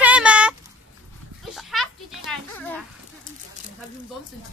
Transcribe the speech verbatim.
filmen! Ich hab die Dinger nicht mehr.